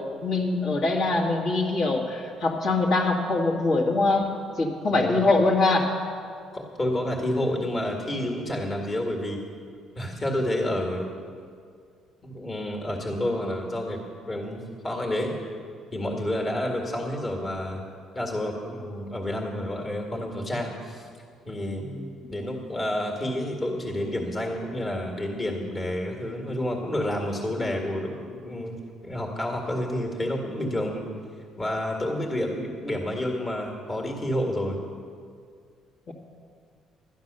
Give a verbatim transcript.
Mình ở đây là mình đi kiểu học cho người ta học hộ một buổi đúng không, chứ không phải thi Vâng, hộ luôn ha? có, tôi có cả thi hộ nhưng mà thi cũng chẳng cần làm gì đâu, bởi vì theo tôi thấy ở ừm, ở trường tôi hoặc là do cái, cái khóa của anh đấy thì mọi thứ là đã được xong hết rồi, và đa số là ở Việt Nam mình gọi là con ông cháu cha. Thì đến lúc à, thi ấy, thì tôi cũng chỉ đến điểm danh cũng như là đến điểm đề các thứ, nói chung là cũng được làm một số đề của ừm, học cao học các thứ, thì thấy nó cũng bình thường, và tôi cũng biết điểm điểm bao nhiêu nhưng mà có đi thi hộ rồi.